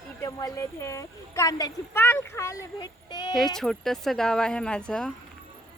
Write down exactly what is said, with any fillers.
इथे मला इथे कांद्याची पाल खायला भेटते. हे छोटंसं गाव आहे माझं.